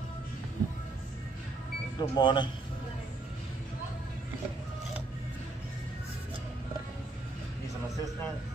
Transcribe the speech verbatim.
Good morning. Need some assistance?